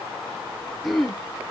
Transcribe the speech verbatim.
(no speech)